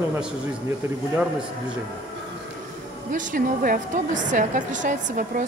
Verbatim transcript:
В нашей жизни это регулярность движения. Вышли новые автобусы. А как решается вопрос